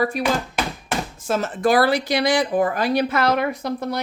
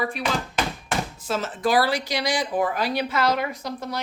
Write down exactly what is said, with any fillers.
If you want some garlic in it or onion powder, something like that.